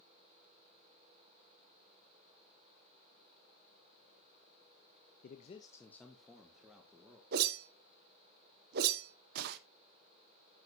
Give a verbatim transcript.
It exists in some form throughout the world.